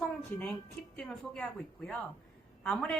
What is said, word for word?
소통 진행 팁 등을 소개하고 있고요. 아무래도